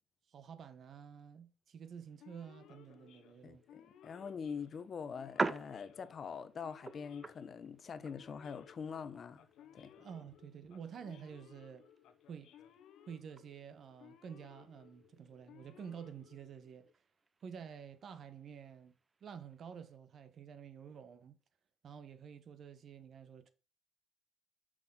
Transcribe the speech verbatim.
滑滑板啊，骑个自行车啊，等等等等的这种。然后你如果呃再跑到海边，可能夏天的时候还有冲浪啊，对。哦，对对对，我太太她就是会会这些呃更加嗯怎么说呢？我觉得更高等级的这些，会在大海里面浪很高的时候，她也可以在那边游泳，然后也可以做这些你刚才说的